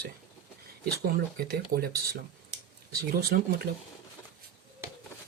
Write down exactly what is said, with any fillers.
से, इसको हम लोग कहते हैं कोलैप्स स्लम्प। जीरो स्लम्प मतलब